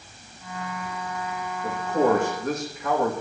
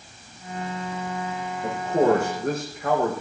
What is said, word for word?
Of course, this coward